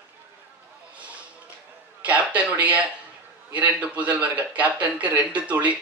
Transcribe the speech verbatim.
கேப்டனுடைய இரண்டு புதல்வர்கள், கேப்டனுக்கு ரெண்டு தொழில்,